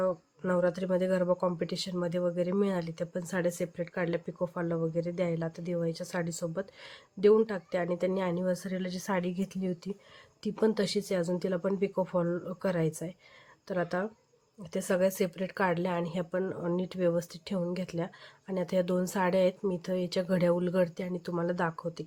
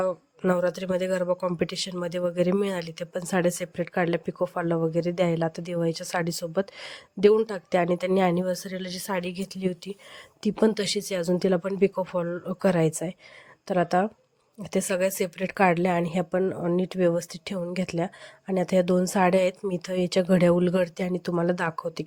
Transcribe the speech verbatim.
नवरात्रीमध्ये गरबा कॉम्पिटिशनमध्ये वगैरे मिळाली, ते पण साड्या सेपरेट काढल्या पिकोफॉलला वगैरे द्यायला. आता दिवाळीच्या साडीसोबत देऊन टाकते. आणि त्यांनी ॲनिव्हर्सरीला जी साडी घेतली होती ती पण तशीच आहे, अजून तिला पण पिकोफॉल करायचं आहे. तर आता ते सगळ्या सेपरेट काढल्या आणि ह्या पण नीट व्यवस्थित ठेवून घेतल्या. आणि आता ह्या दोन साड्या आहेत, मी इथं याच्या घड्या उलगडते आणि तुम्हाला दाखवते.